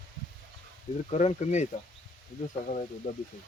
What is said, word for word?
ಇದ್ರ ಕರೆಂಟ್ ಕಮ್ಮಿ ಆಯ್ತಾ ಇದು ಸಾಕಾಯ್ತು ಡಬ್ಬಿ ಸೈಜ್